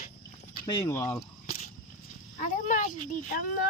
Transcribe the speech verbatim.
Meanwhile. আরে মাছ দিতাম না